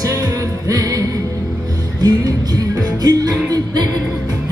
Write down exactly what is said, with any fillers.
You can, you love me better.